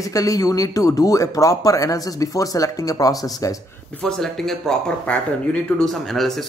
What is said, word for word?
Basically, you need to do a proper analysis before selecting a process, guys. Before selecting a proper pattern, you need to do some analysis